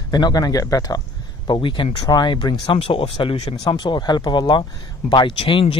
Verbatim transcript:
they're not going to get better. But we can try bring some sort of solution, some sort of help of Allah by changing